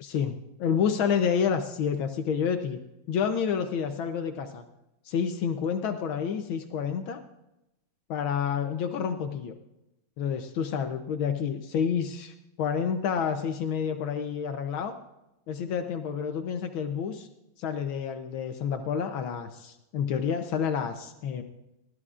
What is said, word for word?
Sí, el bus sale de ahí a las siete, así que yo de ti, yo a mi velocidad salgo de casa seis cincuenta por ahí, seis cuarenta para, yo corro un poquillo. Entonces tú sales de aquí seis cuarenta a seis y media por ahí arreglado, y así te da tiempo, pero tú piensas que el bus sale de, de Santa Pola a las, en teoría, sale a las eh,